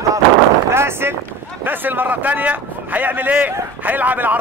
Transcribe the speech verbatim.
باسل باسل مرة تانية هيعمل ايه؟ هيلعب العرض